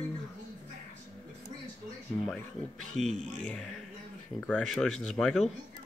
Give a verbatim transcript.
Michael P. Congratulations, Michael.